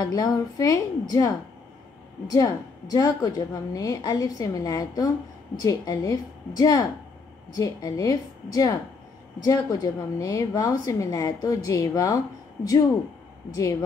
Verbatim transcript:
अगला हर्फ है ज। ज ज को जब हमने अलिफ से मिलाया तो जे अलिफ ज, जे अलिफ ज। ज को जब हमने वाव से मिलाया तो जे वाव जू, जे